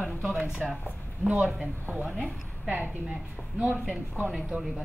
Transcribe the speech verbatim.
Toga sa Northern Kone, päätimme Northern Kone olivat